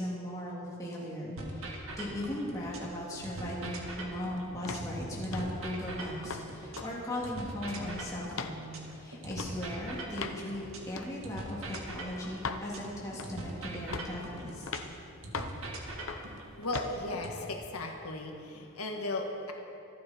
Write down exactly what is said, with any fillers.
a moral failure. They even brag about surviving long bus rides without Google Maps or calling home or something. I swear they treat every lack of technology as a testament to their toughness. Well, yes, exactly. And they'll